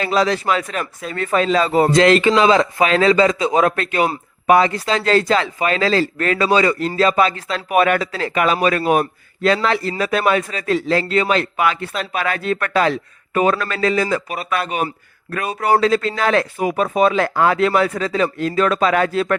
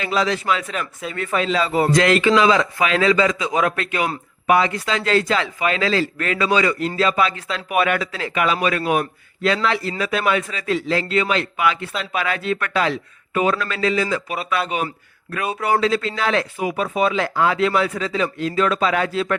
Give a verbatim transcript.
ബംഗ്ലാദേശ് മത്സരം semi ഫൈനലാകും. ജയിക്കുന്നവർ final berth ഉറപ്പിക്കും. Pakistan ജയിച്ചാൽ ഫൈനലിൽ വീണ്ടും ഒരു ഇന്ത്യ പാകിസ്ഥാൻ പോരാട്ടത്തിന് കളമൊരുങ്ങും. എന്നാൽ ഇന്നത്തെ മത്സരത്തിൽ ലങ്കയുമായി പാകിസ്ഥാൻ പരാജയപ്പെട്ടാൽ ടൂർണമെന്റിൽ നിന്ന് പുറത്താകും. ഗ്രൂപ്പ് റൗണ്ടിന് പിന്നാലെ സൂപ്പർ ഫോറിലെ ആദ്യ മത്സരത്തിലും ഇന്ത്യയോട് പരാജയപ്പെട്ട